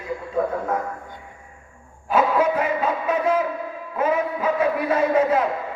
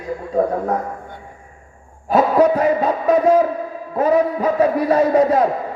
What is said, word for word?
হক কথায় বাপ বাজার, গরম ভাতা বিলাই বাজার।